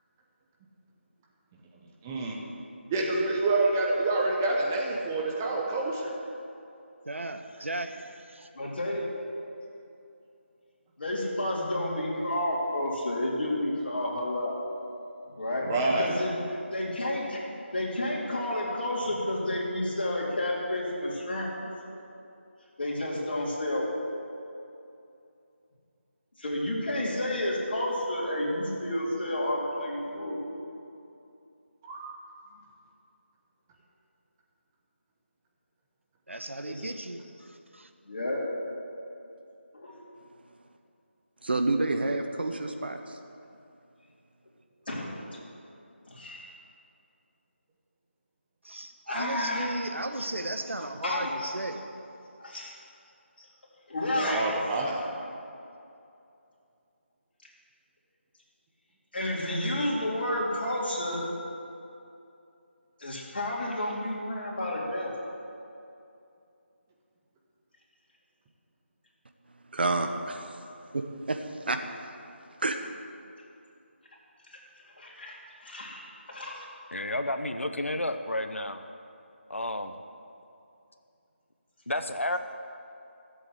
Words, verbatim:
Mm. Yeah, because we already got we already got a name for it. It's called kosher. Yeah, Jack. I tell you, they spots don't be called kosher. It do be called halal, right? Right. It, they can't they can't call it kosher because they be selling catfish and shrimp and shit. They just don't sell. So you can't say it's kosher and you still sell unclean food. That's how they get you. Yeah. So do they have kosher spots? Honestly, I would say that's kind of hard to say. Right. And if you use the word kosher, it's probably gonna be ran by the devil. Come. Yeah, y'all got me looking it up right now. Um, that's Arab.